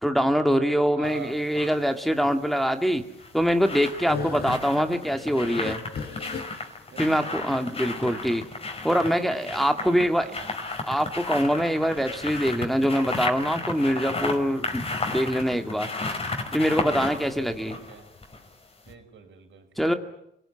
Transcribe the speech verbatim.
तो डाउनलोड हो रही है वो, मैंने एक आध वेबसाइट डाउनलोड पे लगा दी, तो मैं इनको देख के आपको बताता हूँ वहाँ पे कैसी हो रही है, फिर मैं आपको, हाँ बिल्कुल ठीक। और अब मैं क्या आपको भी एक बार आपको कहूँगा, मैं एक बार वेब सीरीज़ देख लेना जो मैं बता रहा हूँ ना आपको, मिर्ज़ापुर देख लेना एक बार, फिर मेरे को बताना कैसी लगी। चलो।